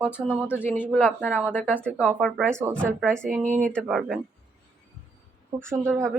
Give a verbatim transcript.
পছন্দ মতো জিনিসগুলো আপনারা আমাদের কাছ থেকে অফার প্রাইস হোলসেল প্রাইসে নিয়ে নিতে পারবেন। খুব সুন্দরভাবে